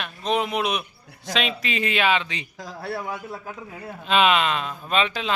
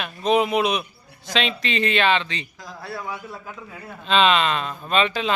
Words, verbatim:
ਗੋਲ ਮੋਲੋ ਸੈਂਤੀ ਹਜ਼ਾਰ ਦੀ। ਹਾਂ ਵਲਟ